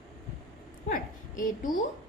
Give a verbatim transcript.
What? A two